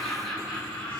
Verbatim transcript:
(no speech)